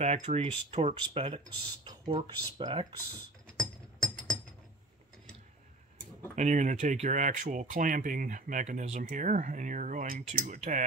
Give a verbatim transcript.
factory torque specs, torque specs. And you're going to take your actual clamping mechanism here and you're going to attach